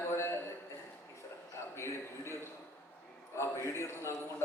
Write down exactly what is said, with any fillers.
video ആ video നാകുകൊണ്ട്